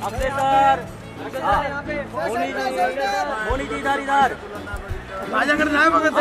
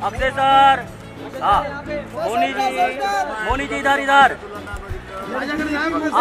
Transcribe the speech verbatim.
आपले सर मोनी जी मोनी जी इधर इधर